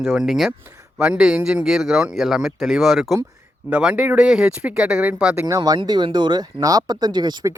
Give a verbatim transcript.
கொஞ்சம் வண்டிங்க. வண்டி இன்ஜின் கியர் கிரவுண்ட் எல்லாமே தெளிவாக இருக்கும். இந்த வண்டியுடைய ஹெச்பி கேட்டகரின்னு பார்த்தீங்கன்னா வண்டி வந்து ஒரு நாற்பத்தஞ்சு ஹெச்பி